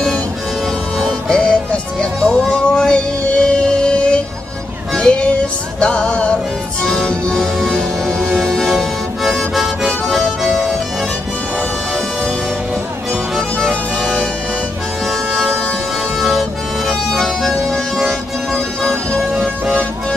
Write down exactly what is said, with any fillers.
Это святой Нестартий.